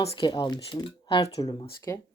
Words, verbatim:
Maske almışım. Her türlü maske.